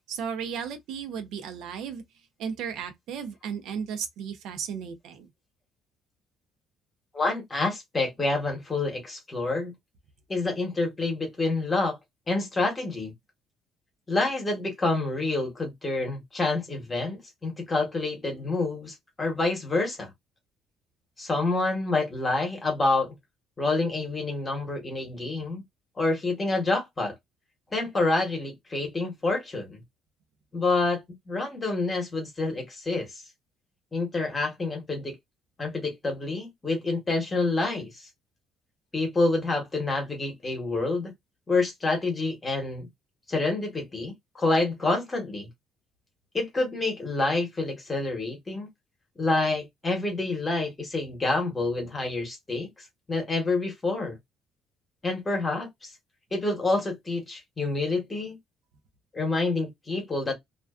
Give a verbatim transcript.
So reality would be alive, interactive, and endlessly fascinating. One aspect we haven't fully explored is the interplay between luck and strategy. Lies that become real could turn chance events into calculated moves or vice versa. Someone might lie about rolling a winning number in a game or hitting a jackpot, temporarily creating fortune. But randomness would still exist, interacting unpredict- unpredictably with intentional lies. People would have to navigate a world where strategy and serendipity collide constantly. It could make life feel exhilarating, like everyday life is a gamble with higher stakes than ever before. And perhaps it will also teach humility, reminding people that